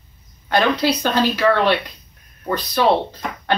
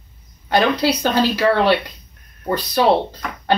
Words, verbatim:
I don't taste the honey garlic or salt.